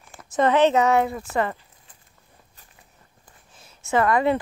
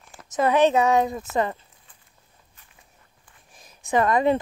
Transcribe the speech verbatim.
So hey guys, what's up? So I've been